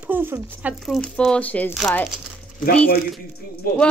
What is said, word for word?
pull from temporal forces, like... Is that these, why you can... What, well,